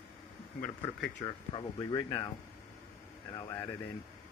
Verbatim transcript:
I'm going to put a picture probably right now, and I'll add it in